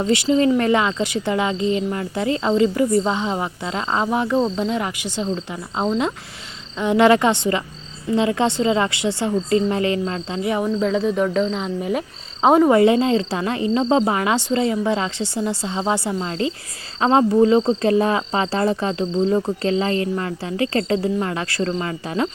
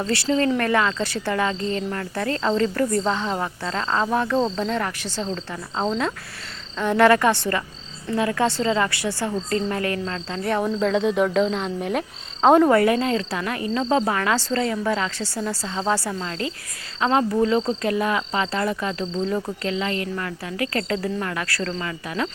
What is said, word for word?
ವಿಷ್ಣುವಿನ ಮೇಲೆ ಆಕರ್ಷಿತಳಾಗಿ ಏನು ಮಾಡ್ತಾರೆ, ಅವರಿಬ್ಬರು ವಿವಾಹವಾಗ್ತಾರೆ. ಆವಾಗ ಒಬ್ಬನ ರಾಕ್ಷಸ ಹುಡ್ತಾನೆ, ಅವನ ನರಕಾಸುರ ನರಕಾಸುರ ರಾಕ್ಷಸ ಹುಟ್ಟಿದ ಮೇಲೆ ಏನು ಮಾಡ್ತಾನೆ ರೀ, ಅವನು ಬೆಳೆದು ದೊಡ್ಡವನ ಆದಮೇಲೆ ಅವನು ಒಳ್ಳೆನ ಇರ್ತಾನೆ. ಇನ್ನೊಬ್ಬ ಬಾಣಾಸುರ ಎಂಬ ರಾಕ್ಷಸನ ಸಹವಾಸ ಮಾಡಿ ಅವ ಭೂಲೋಕಕ್ಕೆಲ್ಲ ಪಾತಾಳಕ್ಕಾದು ಭೂಲೋಕಕ್ಕೆಲ್ಲ ಏನು ಮಾಡ್ತಾನೆ ರೀ, ಕೆಟ್ಟದನ್ನು ಮಾಡೋಕೆ ಶುರು ಮಾಡ್ತಾನೆ.